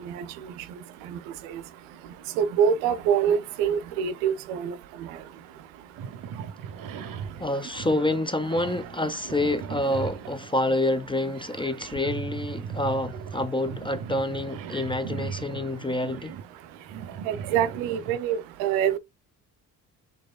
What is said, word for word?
imaginations, and desires. So both are balancing creative soul of the mind. Uh, so when someone uh, say uh, follow your dreams, it's really uh, about uh, turning imagination in reality. Exactly, even if uh,